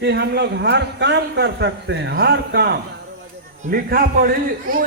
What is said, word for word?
कि हम लोग हर काम कर सकते हैं, हर काम। लिखा पढ़ी